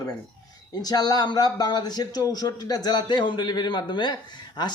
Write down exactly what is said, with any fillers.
করবেন। ইনশাআল্লাহ আমরা বাংলাদেশের চৌষট্টিটা জেলাতে হোম ডেলিভারির মাধ্যমে